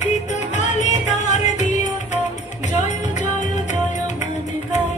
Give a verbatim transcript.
শীতকালে তার দিও জয় জয় জয় গান গায়।